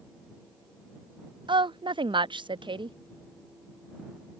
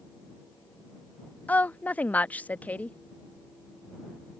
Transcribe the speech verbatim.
Oh, nothing much, said Katy.